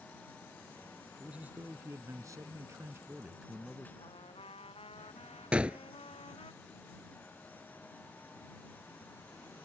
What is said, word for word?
It was as though he had been suddenly transported to another.